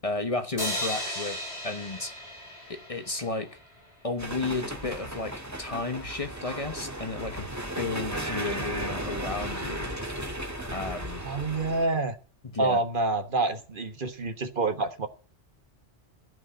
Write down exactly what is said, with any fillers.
uh, you have to interact with, and it, it's like a weird bit of like time shift, I guess, and it like builds you around you. Um, oh yeah. yeah. Oh man, that is you've just you've just brought it back to my.